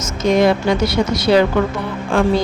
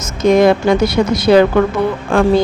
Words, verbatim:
আজকে আপনাদের সাথে শেয়ার করব আমি